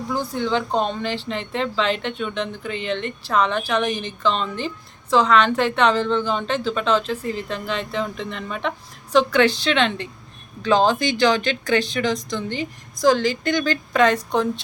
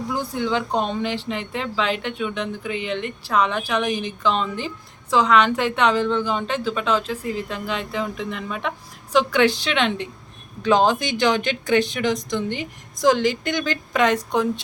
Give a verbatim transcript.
Blue silver combination అయితే బయట చూడడానికి రియల్లీ చాలా చాలా యూనిక్గా ఉంది. సో హ్యాండ్స్ అయితే అవైలబుల్గా ఉంటాయి. దుపట్టా వచ్చేసి ఈ విధంగా అయితే ఉంటుంది అనమాట. సో క్రష్డ్ అండి, గ్లాసీ జార్జెట్ క్రష్డ్ వస్తుంది. సో లిటిల్ బిట్ ప్రైస్ కొంచెం